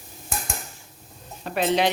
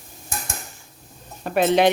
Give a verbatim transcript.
അപ്പോൾ എല്ലാവരും